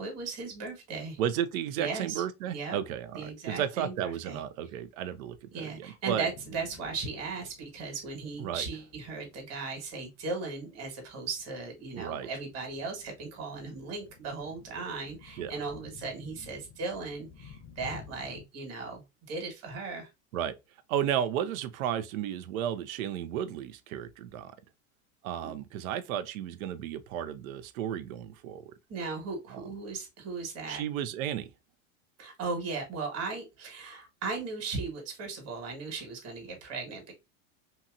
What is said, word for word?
it was his birthday. Was it the exact same Yes. birthday? Yep. Okay, The alright, 'cause I exact thought same that was an birthday. odd okay, I'd have to look at that Yeah, again, and but that's that's why she asked because when he Right. she heard the guy say Dylan as opposed to, you know, Right. everybody else had been calling him Link the whole time, Yeah. and all of a sudden he says Dylan, that, like, you know, did it for her. Right. Oh, now, it was a surprise to me as well that Shailene Woodley's character died, um, 'cause I thought she was gonna be a part of the story going forward. Now, who who Um who is who is She that? was Annie. Oh, yeah, well, I I knew she was first of all, I knew she was gonna get pregnant be